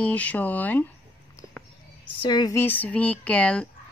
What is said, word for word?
Service vehicle